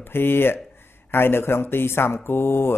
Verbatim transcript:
phê hai nơi không ti xăm cu